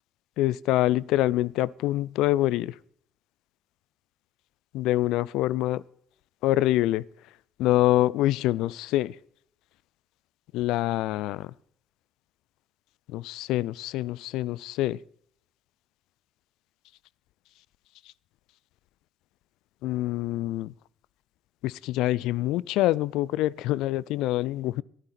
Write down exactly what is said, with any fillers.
Está literalmente a punto de morir de una forma horrible. No, uy, yo no sé. La... No sé, no sé, no sé, no sé. Mm, pues que ya dije muchas, no puedo creer que no le haya atinado a ninguna.